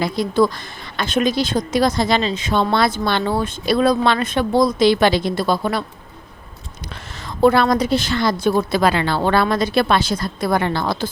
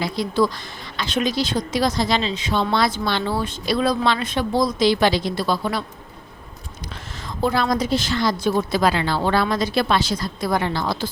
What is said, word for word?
না, কিন্তু আসলে কি সত্যি কথা জানেন, সমাজ মানুষ এগুলো মানুষরা বলতেই পারে, কিন্তু কখনো ওরা আমাদেরকে সাহায্য করতে পারে না, ওরা আমাদেরকে পাশে থাকতে পারে না। অথচ